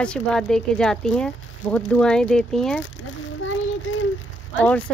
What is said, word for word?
आशीर्वाद दे के जाती हैं, बहुत दुआएं देती हैं और